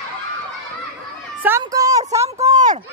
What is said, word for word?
समकोण समकोण